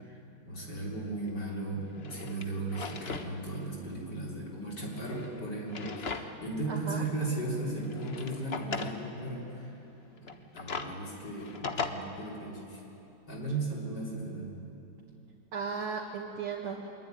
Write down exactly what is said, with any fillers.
O sea, algo muy malo, cine de oro mexicano, todas las películas de Omar Chaparro, por ejemplo, intentan ser Ajá. graciosas, el punto es la comedia. Bueno, también es que no puedo decir. Al menos algunas de esas. Ah, entiendo.